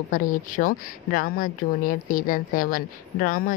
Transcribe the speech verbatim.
Super hit show drama junior season seven. Drama